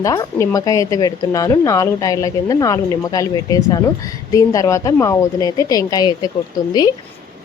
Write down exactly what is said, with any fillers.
నిమ్మకాయ అయితే పెడుతున్నాను. నాలుగు టైర్ల కింద నాలుగు నిమ్మకాయలు పెట్టేశాను. దీని తర్వాత మా వదిన అయితే టెంకాయ అయితే కొడుతుంది.